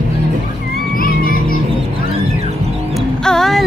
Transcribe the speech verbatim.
I